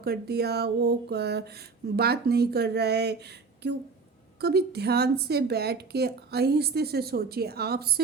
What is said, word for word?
कर दिया, वो बात नहीं कर रहा है क्यों। कभी ध्यान से बैठ के आहिस्ते से सोचिए, आपसे